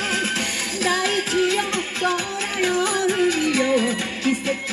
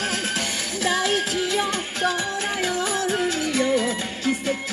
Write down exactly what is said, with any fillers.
大地を空よ海よ奇跡